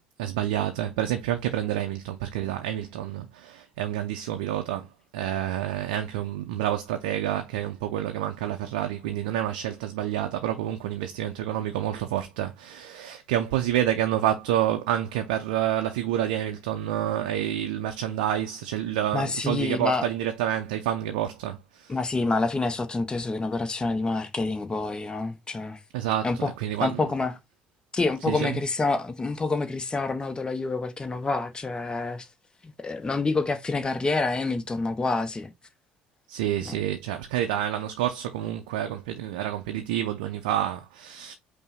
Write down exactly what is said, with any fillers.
è sbagliata. Per esempio anche prendere Hamilton, per carità, Hamilton è un grandissimo pilota, eh, è anche un, un bravo stratega, che è un po' quello che manca alla Ferrari, quindi non è una scelta sbagliata, però comunque un investimento economico molto forte, che un po' si vede che hanno fatto anche per uh, la figura di Hamilton uh, e il merchandise, cioè il, Ma i soldi che sì, porta ma, indirettamente, i fan che porta. ma sì, ma alla fine è sottointeso che è un'operazione di marketing poi, no? Cioè, è un Esatto, e po', quindi è un quando... po' come... Sì, è un po' Sì, come sì. Cristiano, un po' come Cristiano Ronaldo alla Juve qualche anno fa, cioè, eh, non dico che a fine carriera Hamilton, ma quasi. Sì, sì, cioè per carità, eh, l'anno scorso comunque compe- era competitivo, due anni fa